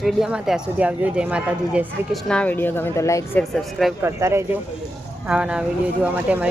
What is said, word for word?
વિડીયોમાં ત્યાં સુધી આવજો. જય માતાજી, જય શ્રી કૃષ્ણ. વિડીયો ગમે તો લાઈક શેર સબસ્ક્રાઈબ કરતા રહેજો. આવા નવા વિડીયો જોવા માટે